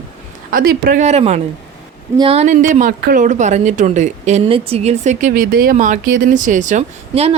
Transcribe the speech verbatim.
അത് ഇപ്രകാരമാണ്: ഞാൻ എൻ്റെ മക്കളോട് പറഞ്ഞിട്ടുണ്ട്, എന്നെ ചികിത്സയ്ക്ക് വിധേയമാക്കിയതിന് ശേഷം ഞാൻ